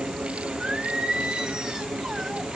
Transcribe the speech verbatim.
(no speech)